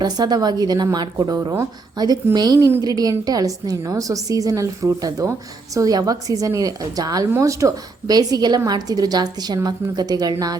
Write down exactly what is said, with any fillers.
ಪ್ರಸಾದವಾಗಿ ಇದನ್ನು ಮಾಡಿಕೊಡೋರು. ಅದಕ್ಕೆ ಮೇಯ್ನ್ ಇಂಗ್ರೀಡಿಯೆಂಟೇ ಹಲಸಿನ ಹಣ್ಣು. ಸೊ ಸೀಸನಲ್ ಫ್ರೂಟ್ ಅದು. ಸೊ ಯಾವಾಗ ಸೀಸನ್ ಆಲ್ಮೋಸ್ಟ್ ಬೇಸಿಗೆಲ್ಲ ಮಾಡ್ತಿದ್ರು ಜಾಸ್ತಿ ಷಣ್ಮಹಾತ್ಮನ ಕಥೆಗಳನ್ನ